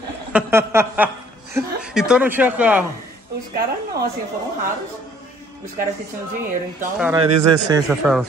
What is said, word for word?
Então não tinha carro? Os caras não, assim, foram raros. Os caras que tinham dinheiro, então... Cara, eles é essência, fala.